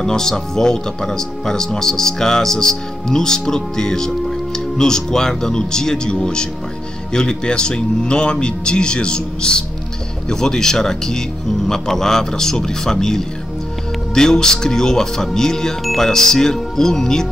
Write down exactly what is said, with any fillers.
a nossa volta para as, para as nossas casas. Nos proteja, Pai. Nos guarda no dia de hoje, Pai. Eu lhe peço em nome de Jesus. Eu vou deixar aqui uma palavra sobre família. Deus criou a família para ser unida.